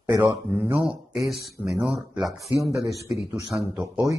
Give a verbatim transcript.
Pero no es menor la acción del Espíritu Santo hoy